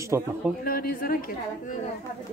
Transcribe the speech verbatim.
נכון? לא, אני זורקת.